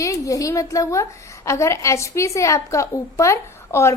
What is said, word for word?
यही मतलब हुआ, अगर एच पी से आपका ऊपर और